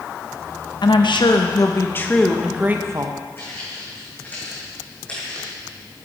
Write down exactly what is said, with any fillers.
And I'm sure he'll be true and grateful.